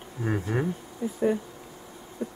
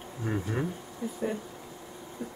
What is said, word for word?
Mm-hmm. It's the